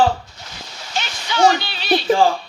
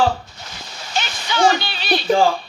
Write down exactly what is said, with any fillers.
Efsanevi. Ya